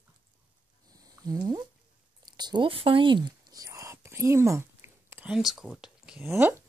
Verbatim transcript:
Hm? So fein. Ja, prima. Ganz gut. Gell?